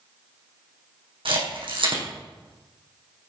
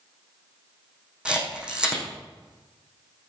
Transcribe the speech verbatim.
(no speech)